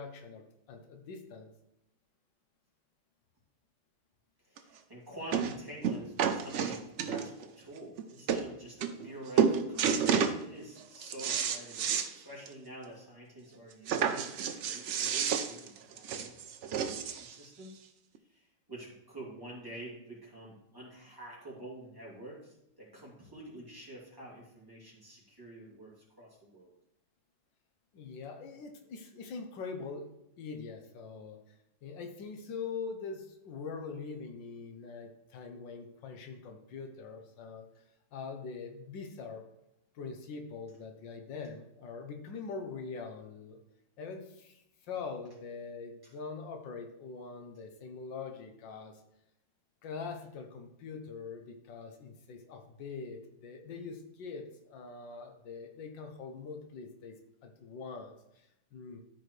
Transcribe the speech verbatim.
fractional and a distance. And quantum entanglement tool instead of just theoretical is so exciting, especially now that scientists are using systems, which could one day become unhackable networks that completely shift how information security works across the world. Yeah, it's, it's, it's incredible idea. So eh, I think so. This we're living in a time when quantum computers and all the bizarre principles that guide them are becoming more real. Even though they don't operate on the same logic as classical computer because instead of bit they, they use skips uh, they, they can hold multiple states at once. Mm.